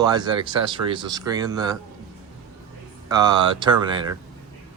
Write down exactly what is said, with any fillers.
Realize that accessory is the screen in the uh, Terminator.